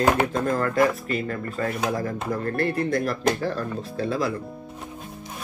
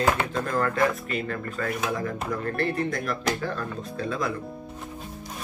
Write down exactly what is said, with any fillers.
මේකේ තමයි ඔයාලට ස්ක්‍රීන් ඇම්ප්ලිෆයර් එක බලා ගන්න පුළුවන් වෙන්නේ. ඉතින් දැන් අපි ඒක අන්බොක්ස් කරලා බලමු.